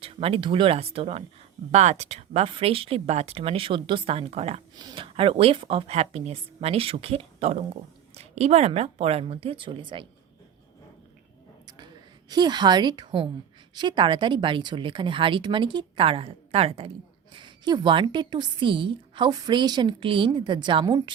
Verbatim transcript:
মানে ধুলোর আস্তরণ, বাথড বা ফ্রেশলি বাথড মানে সদ্য স্নান করা, আর ওয়েভ অফ হ্যাপিনেস মানে সুখের তরঙ্গ। এবার আমরা পড়ার মধ্যে চলে যাই। হি হারিড হোম, সে তাড়াতাড়ি বাড়ি চলল। এখানে হারিড মানে কি তাড়া তাড়াতাড়ি। He wanted to C how fresh and clean the jamun